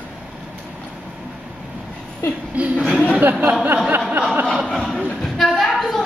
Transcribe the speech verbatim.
Now that was